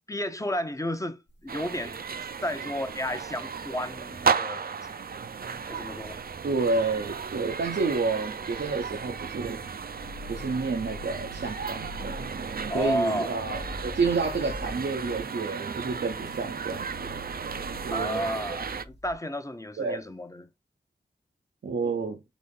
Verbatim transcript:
毕业出来你就是有点在做 A I 相关的，怎么说？对对，但是我学生的时候不是不是念那个相关的，所以呃我进入到这个产业有点就是跟不上这样子。啊，大学那时候你有是念什么的？我